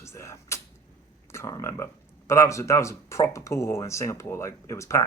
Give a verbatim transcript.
was there? Can't remember. But that was a, that was a proper pool hall in Singapore. Like, it was packed.